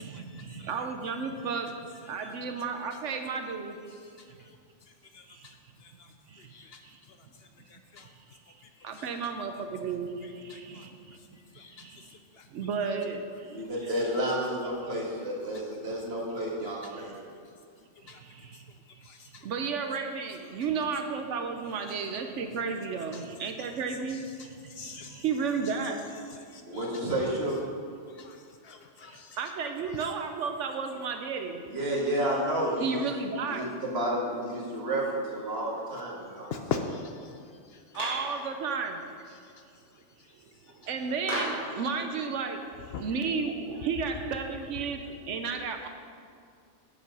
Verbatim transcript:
I was young as fuck. I did my, I paid my dues. I paid my motherfucking dues. But that love is no place. There's no place y'all play. But yeah, Raven, you know how close I was to my daddy. That shit crazy though. Ain't that crazy? He really died. What'd you say, Sugar? I said, you know how close I was to my daddy. Yeah, yeah, I know. He really died. You used to reference him all the time. All the time. And then, mind you, like, me, he got seven kids, and I got